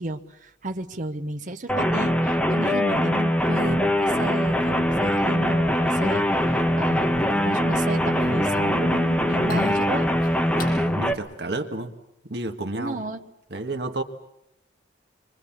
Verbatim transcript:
chiều, hai giờ chiều thì mình sẽ xuất phát ngay. Lúc đấy thì mình đi thuê cái xe, cái xe, cái xe, tầm khoảng sáu đi cho cả lớp đúng không? Đi được cùng nhau. Đấy, lên ô tô.